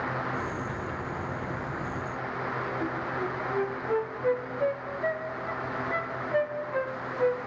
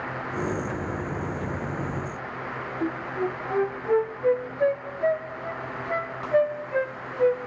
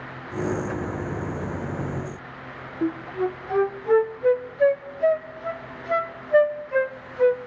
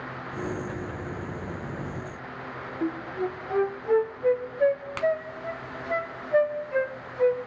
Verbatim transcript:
(no speech)